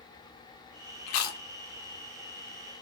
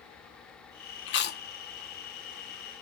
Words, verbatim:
(no speech)